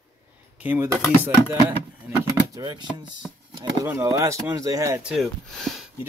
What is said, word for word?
Came with a piece like that, and it came with directions. It was one of the last ones they had too. You